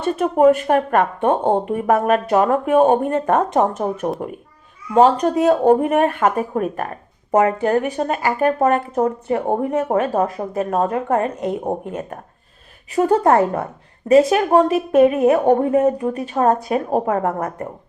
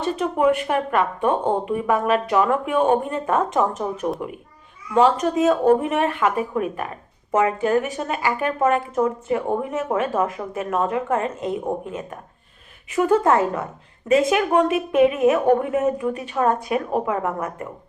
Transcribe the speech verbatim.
চলচ্চিত্র পুরস্কার প্রাপ্ত ও দুই বাংলার জনপ্রিয় অভিনেতা চঞ্চল চৌধুরী। মঞ্চ দিয়ে অভিনয়ের হাতেখড়ি তার। পরে টেলিভিশনে একের পর এক চরিত্রে অভিনয় করে দর্শকদের নজর কাড়েন এই অভিনেতা। শুধু তাই নয়, দেশের গণ্ডি পেরিয়ে অভিনয়ের দ্রুতি ছড়াচ্ছেন ওপার বাংলাতেও।